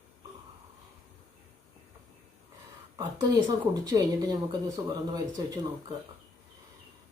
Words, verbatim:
പത്ത് ദിവസം കുടിച്ചു കഴിഞ്ഞിട്ട് നമുക്കത് ഷുഗറൊന്ന് പരിശോധിച്ച് നോക്കുക.